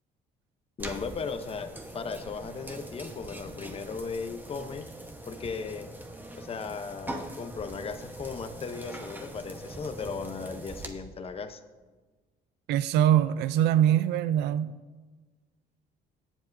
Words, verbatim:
No, hombre, pero o sea, para eso vas a tener tiempo, pero primero ve y come, porque, o sea, comprar una casa es como más tedioso, ¿no te parece? Eso no te lo van a dar al día siguiente a la casa. Eso, eso también es verdad.